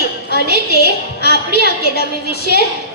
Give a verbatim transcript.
અને તે આપણી એકેડમી વિશે